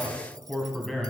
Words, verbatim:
or forbearance.